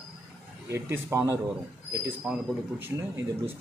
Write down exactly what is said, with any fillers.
எட்டு ஸ்பானர் வரும். எட்டு ஸ்பானர் போட்டு பிடிச்சின்னு இந்த ப்ளூ